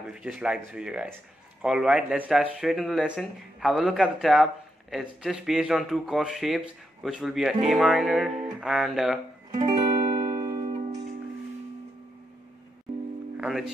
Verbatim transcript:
if you just like this video, guys. Alright, let's dive straight into the lesson. Have a look at the tab. It's just based on two chord shapes, which will be a A minor and a, and a G.